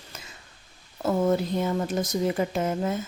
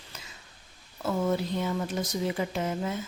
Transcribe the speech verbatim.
और यहाँ मतलब सुबह का टाइम है